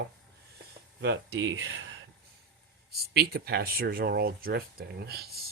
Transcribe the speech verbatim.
that the speed capacitors are all drifting.